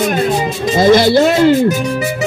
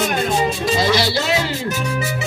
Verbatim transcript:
Ay, ay, ay.